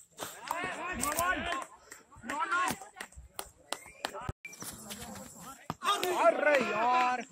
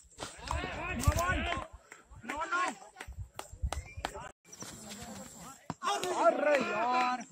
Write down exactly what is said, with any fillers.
अरे यार